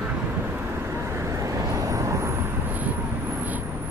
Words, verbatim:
(no speech)